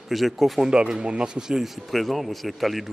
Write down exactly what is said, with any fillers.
que j'ai cofondé avec mon associé ici présent, M. Khalidou